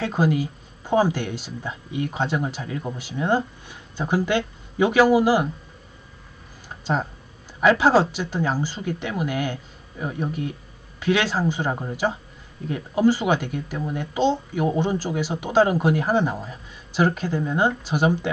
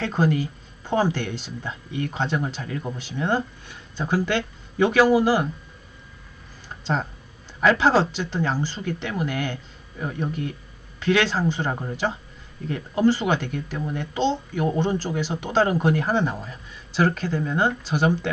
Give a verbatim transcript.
건이 포함되어 있습니다. 이 과정을 잘 읽어보시면. 자, 근데 이 경우는 자, 알파가 어쨌든 양수기 때문에 여기 비례상수라 그러죠. 이게 엄수가 되기 때문에 또 요 오른쪽에서 또 다른 건이 하나 나와요. 저렇게 되면은 저 점 때문에